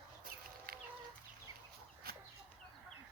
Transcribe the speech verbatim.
(no speech)